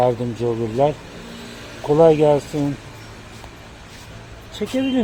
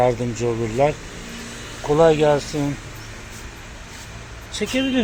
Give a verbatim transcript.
yardımcı olurlar. Kolay gelsin. Çekebilir